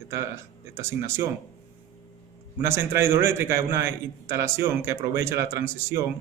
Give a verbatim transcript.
esta, esta asignación. Una central hidroeléctrica es una instalación que aprovecha la transición